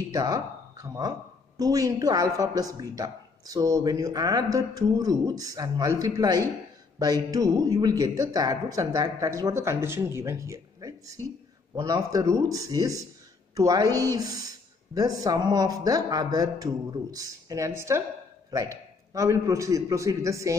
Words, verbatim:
beta comma two into alpha plus beta. So when you add the two roots and multiply by two, you will get the third roots, and that, that is what the condition given here, right? See, one of the roots is twice the sum of the other two roots. Can you understand? Right. Now we'll proceed, proceed with the same